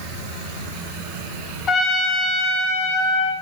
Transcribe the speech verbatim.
(no speech)